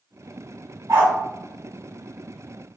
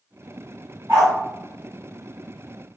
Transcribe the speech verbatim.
(no speech)